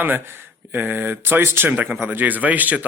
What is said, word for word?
Co jest czym tak naprawdę? Gdzie jest wejście?